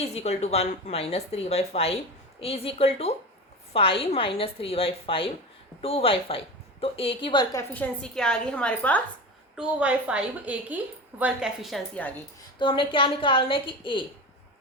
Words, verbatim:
is equal to one minus three by five is equal to five minus three by five, to by five. तो ए की work efficiency क्या आ गई हमारे पास, to by five ए की work efficiency आ गई। तो हमने क्या निकालना है कि ए